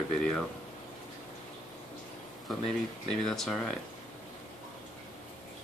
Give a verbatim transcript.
video, but maybe maybe that's alright.